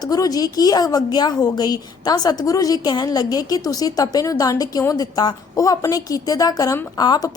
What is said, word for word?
ਸਤਿਗੁਰੂ ਜੀ ਕੀ ਅਵਗਿਆ ਹੋ ਗਈ। ਤਾਂ ਸਤਿਗੁਰੂ ਜੀ ਕਹਿਣ ਲੱਗੇ ਕਿ ਤੁਸੀਂ ਤਪੇ ਨੂੰ ਦੰਡ ਕਿਉਂ ਦਿੱਤਾ, ਉਹ ਆਪਣੇ ਕੀਤੇ ਦਾ ਕਰਮ ਆਪ